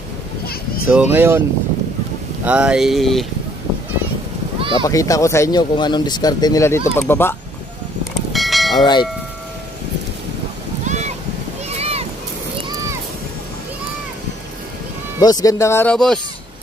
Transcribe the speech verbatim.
So ngayon ay papakita ko sa inyo kung anong diskarte nila dito pagbaba. Alright. Boss, gandang araw boss.